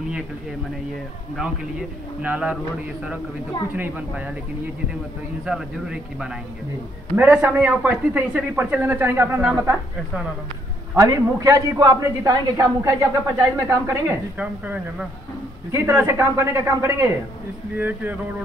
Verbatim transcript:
ये मैंने ये गांव के लिए नाला रोड ये सड़क अभी तो कुछ नहीं बन पाया, लेकिन ये जीतेंगे तो इंशाल्लाह जरूर है कि बनाएंगे। मेरे सामने यहाँ उपस्थित है, इनसे भी परिचय लेना चाहेंगे। अपना नाम बता। अभी मुखिया जी को आपने जिताएंगे, क्या मुखिया जी आपका पंचायत में काम करेंगे? जी काम करेंगे ना। किस तरह से काम करने का काम करेंगे? इसलिए कि रोड